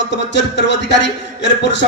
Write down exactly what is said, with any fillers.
চরিত্রের অধিকারী এরপর